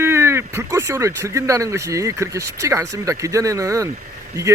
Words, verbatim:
불꽃쇼를 즐긴다는 것이 그렇게 쉽지가 않습니다. 그전에는 이게